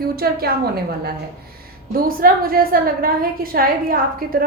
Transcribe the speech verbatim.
Future क्या होने वाला है। दूसरा, मुझे ऐसा लग रहा है कि शायद ये आपकी तरफ